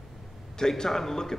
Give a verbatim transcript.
Take time to look at